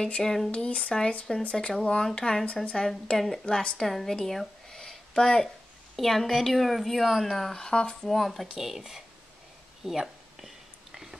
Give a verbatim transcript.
And sorry it's been such a long time since I've done last done a video, but yeah, I'm gonna do a review on the Hofwampa Cave. Yep.